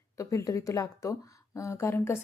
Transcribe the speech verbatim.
तो फिल्टर इथं लागतो कारण कसं